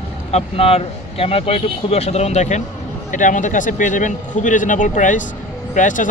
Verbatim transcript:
আপনার camera quality খুবই অসাধারণ। দেখেন, এটা আমাদের কাছে পেয়ে যাবেন খুবই রিজনেবল প্রাইস প্রাইসটা